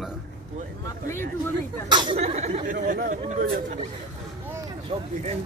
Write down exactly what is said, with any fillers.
What in the